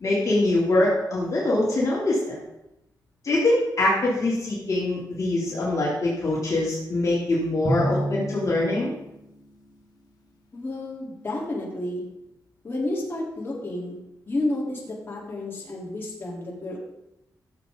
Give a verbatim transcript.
making you work a little to notice them. Do you think actively seeking these unlikely coaches make you more open to learning? Well, definitely. When you start looking, you notice the patterns and wisdom that were